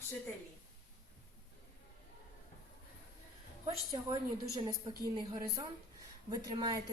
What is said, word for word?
Вчителі. Хоч сьогодні дуже неспокійний горизонт, ви тримаєте